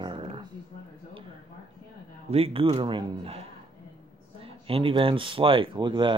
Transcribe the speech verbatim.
Lee Guterman. Andy Van Slyke. Look at that.